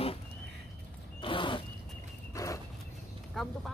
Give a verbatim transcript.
Cầm tôi